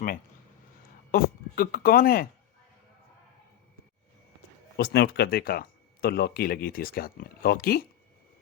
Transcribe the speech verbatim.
में। उफ, कौन है? उसने उठकर देखा तो लौकी लगी थी उसके हाथ में। लौकी?